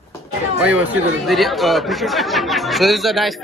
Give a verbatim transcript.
Why you want to see the video uh, picture? So this is a nice